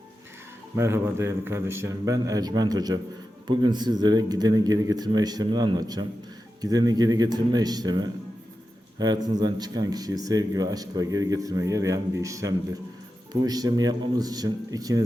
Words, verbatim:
Merhaba değerli kardeşlerim, ben Ercüment Hoca. Bugün sizlere gideni geri getirme işlemini anlatacağım. Gideni geri getirme işlemi, hayatınızdan çıkan kişiyi sevgi ve aşkla geri getirmeye yarayan bir işlemdir. Bu işlemi yapmamız için ikiniz